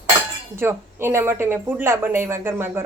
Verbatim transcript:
જો એના માટે મેં પુડલા બનાવ્યા ગરમા ગરમ.